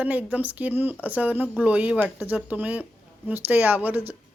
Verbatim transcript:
एकदम स्किन असं ना ग्लोई वाटतं जर तुम्ही नुसतं यावर